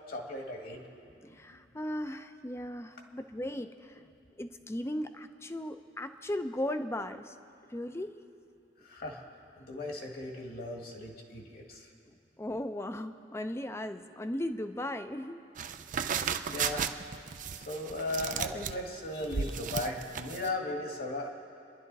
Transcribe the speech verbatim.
chocolate again. Ah, uh, yeah, but wait, it's giving actual actual gold bars. Really? Dubai security loves rich idiots. Oh wow, only us, only Dubai. Yeah. So uh, I think let's uh, leave Dubai. Mira, baby, Sarah.